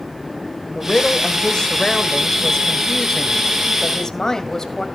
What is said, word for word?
The riddle of his surroundings was confusing, but his mind was quite